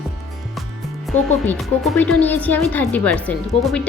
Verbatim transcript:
Cocopeat কোকোপিটও নিয়েছি আমি thirty percent. কোকোপিটটা